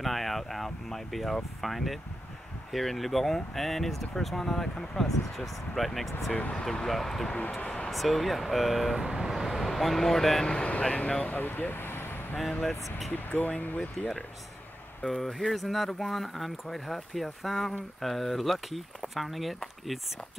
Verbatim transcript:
an eye out, out. Maybe I'll find it here in Luberon, and it's the first one that I come across. It's just right next to the, the route. So yeah, uh, one more than I didn't know I would get, and let's keep going with the others. So here's another one I'm quite happy I found. Uh, lucky finding it. It's